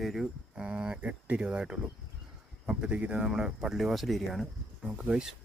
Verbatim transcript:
ഒരു എട്ട് ഇരുപതായിട്ടുള്ളൂ. അപ്പോഴത്തേക്ക് ഇത് നമ്മുടെ പള്ളിവാസൽ ഏരിയ ആണ്. നമുക്ക് ഗൈസ്